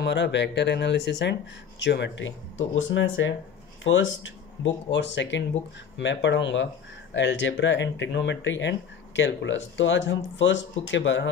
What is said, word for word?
हमारा vector analysis and geometry. तो उसमें से फर्स्ट बुक और सेकंड बुक मैं पढ़ाऊँगा algebra and trigonometry and calculus. तो आज हम फर्स्ट बुक के बारे